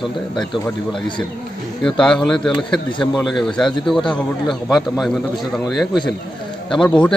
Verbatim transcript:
আচলতে দায়িত্বভাৰ দিব লাগিছিল কিন্তু তাৰ হ'লে তেওঁলোকে ডিচেম্বৰলৈকে গৈছে আৰু যিটো কথা সৰ্বদলীয় সভাত আমাৰ হিমন্ত বিশ্ব ডাঙৰীয়াই কৈছিল আমাৰ বহুতে